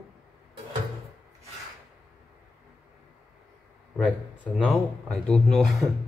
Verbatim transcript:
Right, so now I don't know